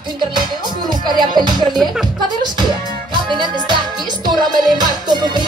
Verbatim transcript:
Fingerlinjen och du råkar hjälpa fingerlinjen. Vad är det ske? Katten är inte stark, stora med det makt och